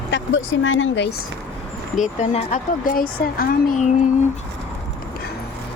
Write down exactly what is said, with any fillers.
Takbo si Manang guys. Dito na ako guys sa aming